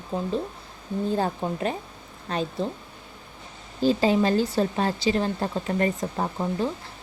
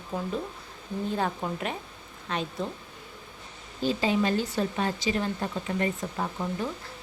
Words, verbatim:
ಹಾಕ್ಕೊಂಡು ನೀರು ಹಾಕ್ಕೊಂಡ್ರೆ ಆಯಿತು. ಈ ಟೈಮಲ್ಲಿ ಸ್ವಲ್ಪ ಹಚ್ಚಿರುವಂಥ ಕೊತ್ತಂಬರಿ ಸೊಪ್ಪು ಹಾಕ್ಕೊಂಡು